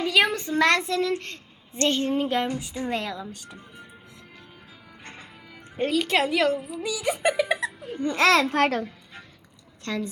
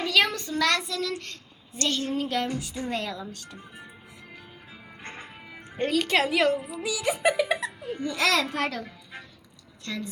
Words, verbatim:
Biliyor musun, ben senin zehrini görmüştüm ve yalamıştım. İlk kendi yaladın, iyiydin. Evet, pardon. Kendi